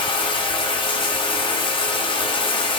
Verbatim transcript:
(no speech)